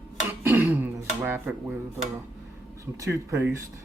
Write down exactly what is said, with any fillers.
Let's wrap it with uh, some toothpaste.